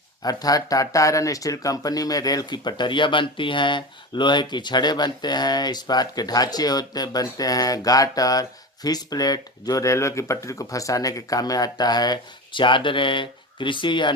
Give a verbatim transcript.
अर्थात Tata iron steel company में rail की पटरियां बनती हैं, लोहे की छड़ें बनते हैं, इस्पात के ढांचे होते बनते हैं, गाटर, फिश प्लेट जो रेलवे की पटरी को फंसाने के काम में आता है, चादरें, कृषि